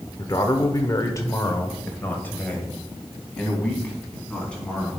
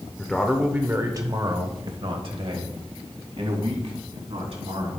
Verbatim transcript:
Your daughter will be married tomorrow, if not today. In a week, if not tomorrow.